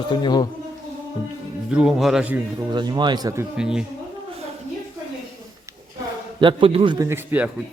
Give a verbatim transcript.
У нього в другому гаражі він займається, а тут мені як по дружбі не спіхуть.